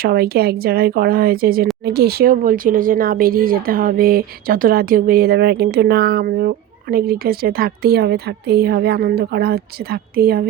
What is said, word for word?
সবাইকে এক জায়গায় করা হয়েছে, যে নাকি এসেও বলছিল যে না বেরিয়ে যেতে হবে, যত রাতি হোক বেরিয়ে যেতে হবে, কিন্তু না আমাদের অনেক রিকোয়েস্টে থাকতেই হবে থাকতেই হবে আনন্দ করা হচ্ছে থাকতেই হবে।